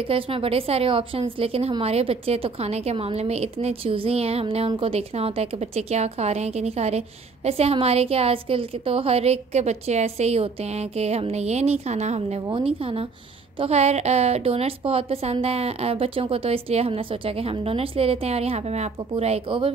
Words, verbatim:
देखो इसमें बड़े सारे ऑप्शंस, लेकिन हमारे बच्चे तो खाने के मामले में इतने चूज़ी हैं, हमने उनको देखना होता है कि बच्चे क्या खा रहे हैं कि नहीं खा रहे। वैसे हमारे के आजकल के तो हर एक के बच्चे ऐसे ही होते हैं कि हमने ये नहीं खाना, हमने वो नहीं खाना। तो खैर डोनट्स बहुत पसंद हैं बच्चों को, तो इसलिए हमने सोचा कि हम डोनट्स ले लेते हैं। और यहाँ पे मैं आपको पूरा एक ओवर